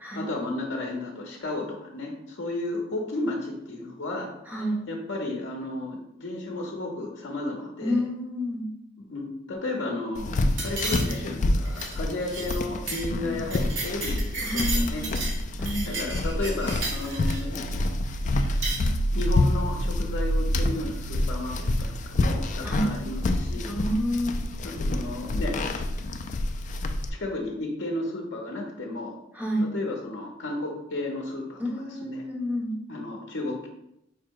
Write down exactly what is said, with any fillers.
あとは真ん中ら辺だとシカゴとかね、そういう大きい町っていうのは、はい。やっぱりあの人種もすごく様々うーで、ん。うん、例えばあのカリフォルニア州とかアジア系の移民がやはり多いんですよはい。ね。だから例えばあの日本の食材を売ってるようなスーパーマーケットなんかもたくはい。さんありますし、うーん。あとそのね、近くに日系のスーパーがなくても、はい。例えばその韓国系のスーパーうーとかですね、ん。あの中国